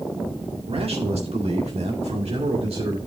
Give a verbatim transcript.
Rationalists believe that, from general consideration,